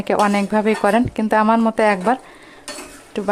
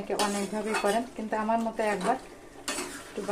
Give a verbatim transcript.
অনেকভাবেই করেন, কিন্তু আমার মতে একবার